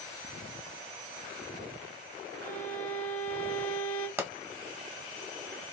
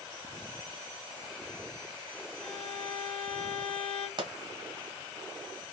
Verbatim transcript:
(no speech)